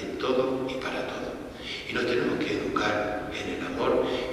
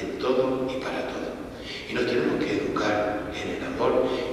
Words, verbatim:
en todo y para todo. Y nos tenemos que educar en el amor.